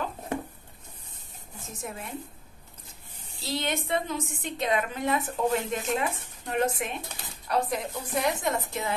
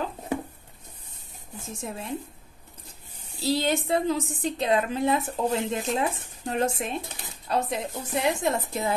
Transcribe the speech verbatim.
Así se ven. Y estas no sé si quedármelas o venderlas, no lo sé. A ustedes, ustedes se las quedarán.